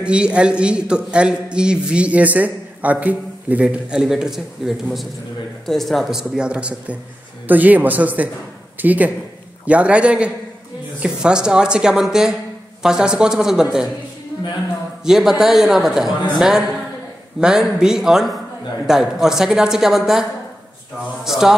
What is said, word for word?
E L E तो L E V A से आपकी लिवेटर, एलिवेटर से लिवेटर मसल्स। तो इस तरह आप इसको भी याद रख सकते हैं। तो ये मसल्स थे, ठीक है, याद रह जाएंगे कि फर्स्ट आर्च से क्या बनते हैं, फर्स्ट आर्च से कौन से मसल बनते हैं, ये बताया या ना बताया, man man be on diet. और सेकंड आर्च से क्या बनता है, स्टार